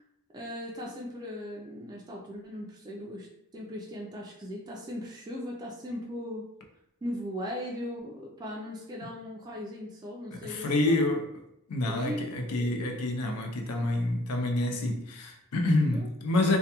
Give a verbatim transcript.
Ah, Está sempre, ah, nesta altura, não percebo, o tempo este ano está esquisito, está sempre chuva, está sempre nevoeiro, pá, não sequer dá um raiozinho de sol, não sei aí como é que Frio, não, aqui, frio. aqui, aqui não, aqui também, também é assim. Mas